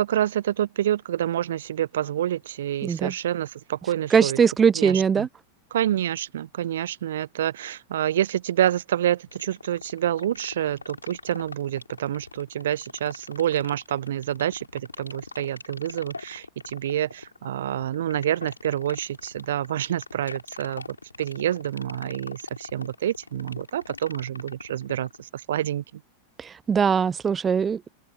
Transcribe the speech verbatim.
Как раз это тот период, когда можно себе позволить и Да. совершенно со В спокойной качестве совестью, исключения, конечно. да? Конечно, конечно, это, а, если тебя заставляет это чувствовать себя лучше, то пусть оно будет, потому что у тебя сейчас более масштабные задачи перед тобой стоят и вызовы, и тебе, а, ну, наверное, в первую очередь, да, важно справиться вот с переездом, а, и со всем вот этим, вот, а потом уже будешь разбираться со сладеньким. Да, слушай